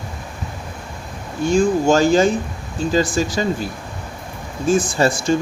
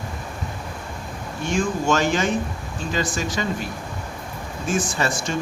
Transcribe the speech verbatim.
U Y I intersection V. This has to be